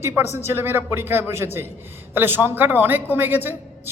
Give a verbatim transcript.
Fifty percent ছেলেমেয়েরা পরীক্ষায় বসেছে, তাহলে সংখ্যাটা অনেক কমে গেছে।